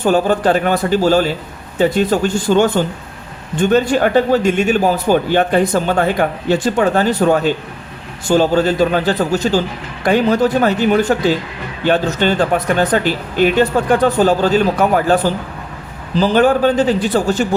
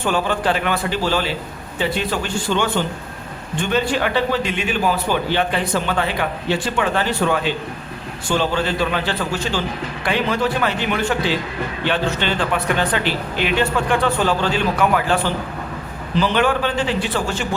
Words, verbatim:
सोलापुरात कार्यक्रमासाठी बोलावले त्याची चौकशी सुरू असून जुबेरची अटक व दिल्लीतील बॉम्बस्फोट यात काही संमत आहे का याची पडताळणी सुरू आहे। सोलापुरातील तरुणांच्या चौकशीतून काही महत्त्वाची माहिती मिळू शकते। या दृष्टीने तपास करण्यासाठी एटीएस पथकाचा सोलापुरातील मुक्काम वाढला असून मंगळवारपर्यंत त्यांची चौकशी